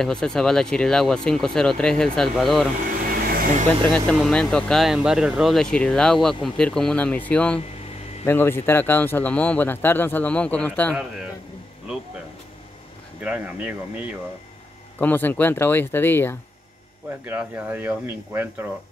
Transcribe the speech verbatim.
José Zavala Chirilagua cinco cero tres de El Salvador. Me encuentro en este momento acá en Barrio El Roble, Chirilagua, a cumplir con una misión. Vengo a visitar acá a don Salomón. Buenas tardes, don Salomón, ¿cómo está? Buenas tardes, Lupe, gran amigo mío. ¿Cómo se encuentra hoy este día? Pues gracias a Dios me encuentro